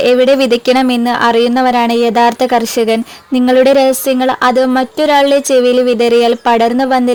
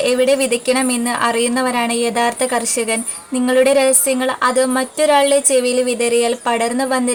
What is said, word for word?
എവിടെ വിതയ്ക്കണമെന്ന് അറിയുന്നവരാണ് യഥാർത്ഥ കർഷകൻ. നിങ്ങളുടെ രഹസ്യങ്ങൾ അത് മറ്റൊരാളുടെ ചെവിയിൽ വിതറിയാൽ പടർന്നു വന്ന്